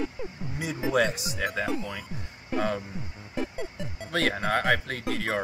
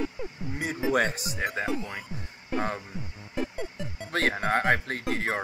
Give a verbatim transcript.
Midwest at that point. Um, but yeah, no, I, I played D D R